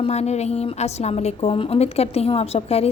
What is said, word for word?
रहमान रहीम। अस्सलाम वालेकुम। उम्मीद करती हूँ आप सब खैरियत